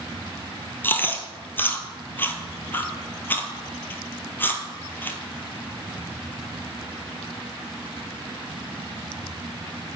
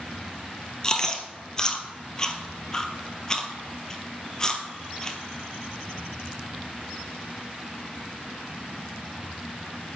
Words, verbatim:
(no speech)